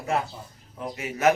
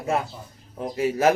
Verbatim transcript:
Okay, lalo